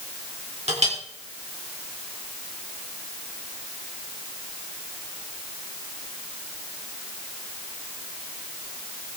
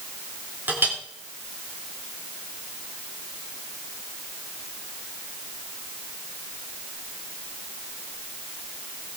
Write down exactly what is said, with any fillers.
(no speech)